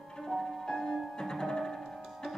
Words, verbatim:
(no speech)